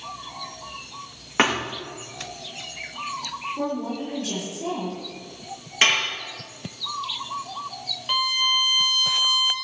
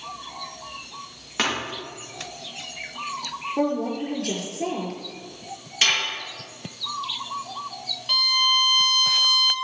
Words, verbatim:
For what you just said,